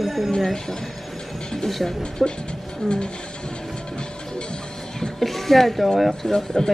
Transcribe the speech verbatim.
Kunyasha isa put. It's sad though. I have to look at